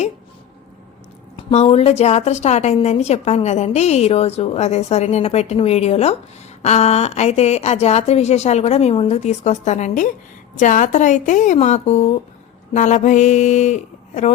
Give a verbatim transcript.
మా ఊళ్ళో జాతర స్టార్ట్ అయిందని చెప్పాను కదండి ఈరోజు, అదే సారీ నిన్న పెట్టిన వీడియోలో. అయితే ఆ జాతర విశేషాలు కూడా మీ ముందుకు తీసుకొస్తానండి. జాతర అయితే మాకు నలభై